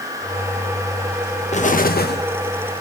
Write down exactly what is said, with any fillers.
(no speech)